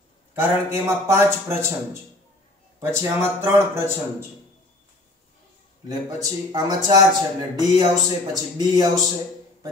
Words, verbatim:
कारण के एमां पांच प्रछन छे, पछी आमां त्रण प्रछन छे એટલે પછી આમાં ચાર છે એટલે ડી આવશે, પછી બી આવશે,